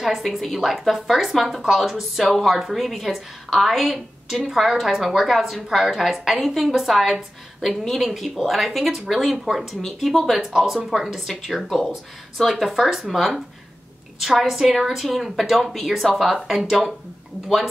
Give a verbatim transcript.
things that you like. The first month of college was so hard for me because I didn't prioritize my workouts, didn't prioritize anything besides like meeting people. And I think it's really important to meet people, but it's also important to stick to your goals. So like the first month, try to stay in a routine, but don't beat yourself up, and don't, once